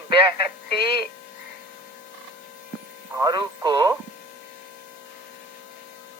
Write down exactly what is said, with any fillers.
व्यक्तिहरूको